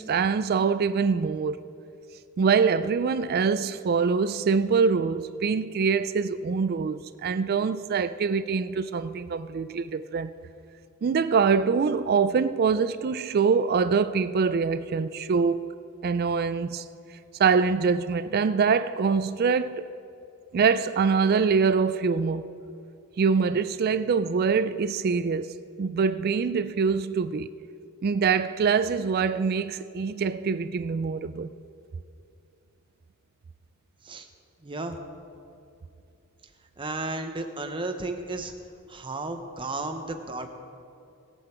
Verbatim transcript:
stands out even more. While everyone else follows simple rules, Bean creates his own rules and turns the activity into something completely different. The cartoon often pauses to show other people reaction, shock, annoyance, silent judgment, and that construct adds another layer of humor. Humor, it's like the world is serious, but being refused to be. That class is what makes each activity memorable. Yeah, and another thing is how calm the cartoon